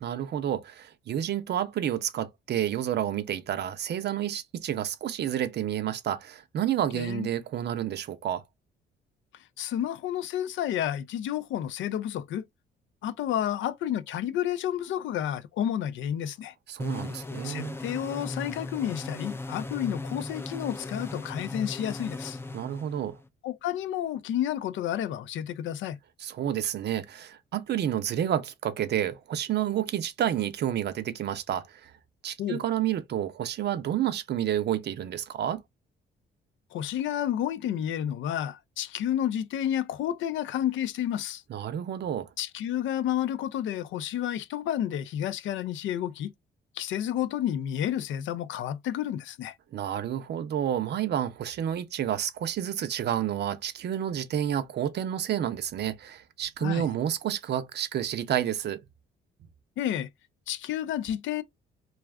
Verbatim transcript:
なるほど。友人とアプリを使って夜空を見ていたら、星座の位置位置が少しずれて見えました。何が原因ええ、でこうなるんでしょうか？スマホのセンサーや位置情報の精度不足、あとはアプリのキャリブレーション不足が主な原因ですね。そうなんです設ね。定を再確認したり、アプリの構成機能を使うと改善しやすいです。なるほど。他にも気になることがあれば教えてください。そうですね。アプリのズレがきっかけで、星の動き自体に興味が出てきました。地球から見ると、星はどんな仕組みで動いているんですか？星が動いて見えるのは、地球の自転や公転が関係しています。なるほど。地球が回ることで星は一晩で東から西へ動き、季節ごとに見える星座も変わってくるんですね。なるほど。毎晩星の位置が少しずつ違うのは地球の自転や公転のせいなんですね。仕組みをはい。もう少し詳しく知りたいです。ええ、地球が自転